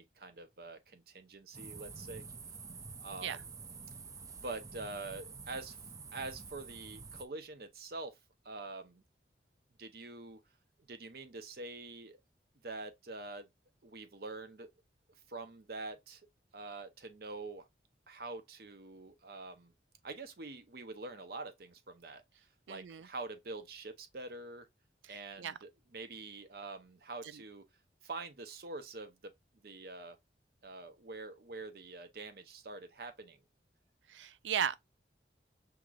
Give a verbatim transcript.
kind of uh, contingency, let's say. Um, yeah. But uh, as as for the collision itself, um, did you did you mean to say that uh, we've learned from that uh, to know how to? Um, I guess we we would learn a lot of things from that, like hmm how to build ships better, Yeah. and maybe um, how Did, to find the source of the the uh, uh, where where the uh, damage started happening. yeah.